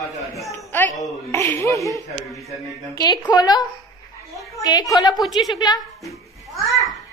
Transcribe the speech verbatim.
Cake खोलो, cake खोलो पूछी शुक्ला।